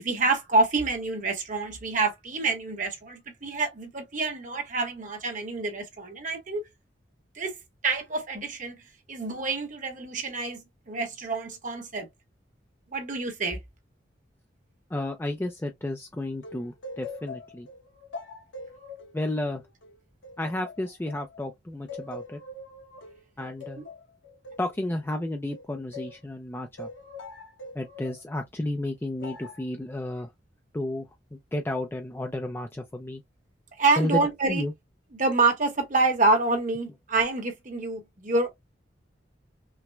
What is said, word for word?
We have coffee menu in restaurants, we have tea menu in restaurants, but we have but we are not having matcha menu in the restaurant. And I think this type of addition is going to revolutionize restaurants concept. What do you say? Uh, I guess it is going to definitely. Well, uh, I have guess we have talked too much about it, and uh, talking, uh, having a deep conversation on matcha. It is actually making me to feel uh, to get out and order a matcha for me. And And when I don't see worry, you, the matcha supplies are on me. I am gifting you your